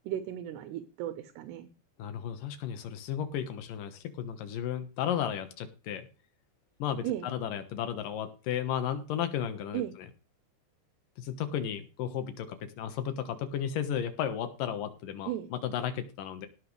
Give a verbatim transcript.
入れてみるのはどうですかね。なるほど。確かにそれすごくいいかもしれないです。結構なんか自分、ダラダラやっちゃって、まあ別にダええ、ラダラやってダラダラ終わって、まあなんとなくなんかなんええ、ですかね、別に特にご褒美とか別に遊ぶとか特にせず、やっぱり終わったら終わったで、まあ、ええ、まただらけてたので、